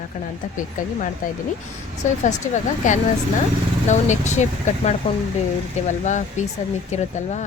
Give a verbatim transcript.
ಹಾಕೋಣ ಅಂತ ಕ್ವಿಕ್ಕಾಗಿ ಮಾಡ್ತಾಯಿದ್ದೀನಿ. ಸೊ ಫಸ್ಟ್ ಇವಾಗ ಕ್ಯಾನ್ವಾಸ್ನ ನಾವು ನೆಕ್ ಶೇಪ್ ಕಟ್ ಮಾಡ್ಕೊಂಡು ಇರ್ತೀವಲ್ವ, ಪೀಸ್ ಅದು ಮಿಕ್ಕಿರುತ್ತಲ್ವ